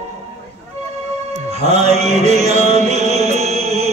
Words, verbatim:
হায় রে আমি